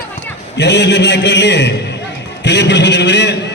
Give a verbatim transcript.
ಎಲ್ಲ ಬ್ಯಾಂಕ್ನಲ್ಲಿ ತಿಳಿಪಡಿಸಿದ್ರೆ